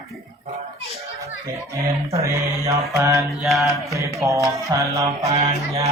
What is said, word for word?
เอเตเรยปัญญาเทปอกทะลปัญญา